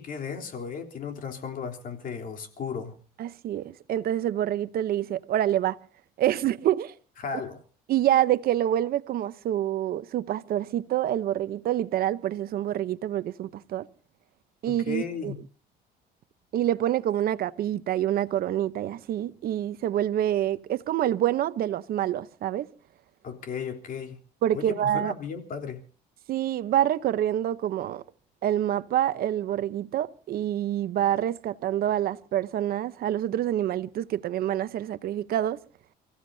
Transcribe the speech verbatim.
Qué denso, ¿eh? Tiene un trasfondo bastante oscuro. Así es. Entonces el borreguito le dice, órale, va. Este, Jalo. y ya de que lo vuelve como su, su pastorcito, el borreguito, literal, por eso es un borreguito, porque es un pastor. Ok. Y, y le pone como una capita y una coronita y así, y se vuelve, es como el bueno de los malos, ¿sabes? Ok, ok. Porque Oye, pues suena va, bien padre. sí, va recorriendo como el mapa, el borreguito, y va rescatando a las personas, a los otros animalitos que también van a ser sacrificados